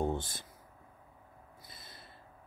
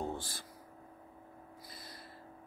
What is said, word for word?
Pause.